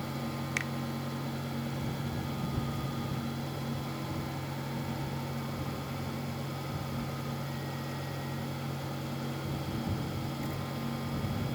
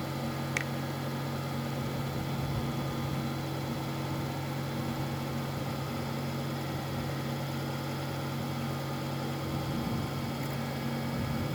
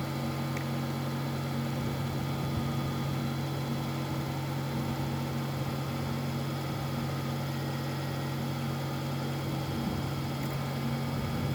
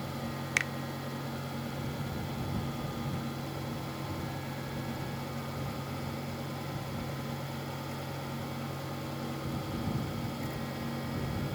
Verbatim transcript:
(no speech)